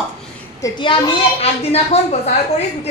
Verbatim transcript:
তেতিয়া আমি আগদিনাখন বজাৰ কৰি